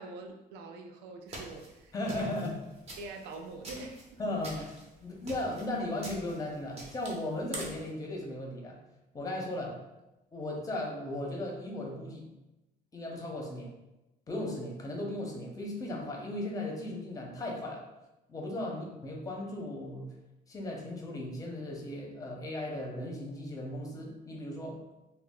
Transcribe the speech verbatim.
我老了以后就是A I 保姆，对。那那你完全不用担心的，像我们这个年龄绝对是没问题的。我刚才说了，我在我觉得以我的估计，应该不超过十年，不用十年，可能都不用十年，非非常快，因为现在的技术进展太快了。我不知道你有没有关注现在全球领先的这些呃 A I 的人形机器人公司，你比如说